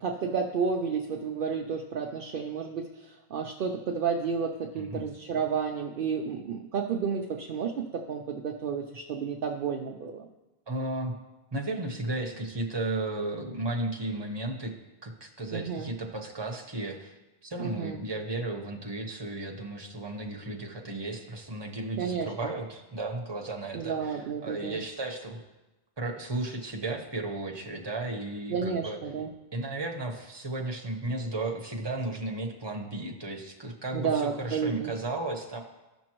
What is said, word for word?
как-то готовились, вот вы говорили тоже про отношения, может быть, а, что-то подводило к каким-то Мгм. разочарованиям. И м, м, как вы думаете, вообще можно к такому подготовиться, чтобы не так больно было? А, наверно, всегда есть какие-то маленькие моменты, как сказать, Мгм. какие-то подсказки. Всё равно Мгм. я верю в интуицию. Я думаю, что во многих людях это есть. Просто многие люди Конечно. закрывают, да, глаза на это. Да, А, и я да-да-да. считаю, что пр слушать себя в первую очередь, да, и как бы Конечно, да. и, наверно, в сегодняшнем дне здо всегда нужно иметь план B. То есть к как бы всё Да, хорошо ни абсолютно. казалось, там